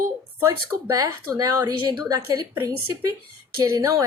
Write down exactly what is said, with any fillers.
foi descoberto, né, a origem do, daquele príncipe, que ele não